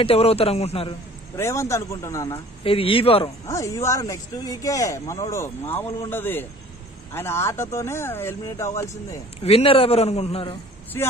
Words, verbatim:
ఎవరు అవుతారు అనుకుంటున్నారు? రేవంత్ అనుకుంటున్నా. ఇది ఈ వారం ఈ వారం నెక్స్ట్ వీకే మనోడు మామూలుగా ఉండదు. ఆయన ఆటతోనే ఎలిమినేట్ అవ్వాల్సిందే. విన్నర్ ఎవరు అనుకుంటున్నారు?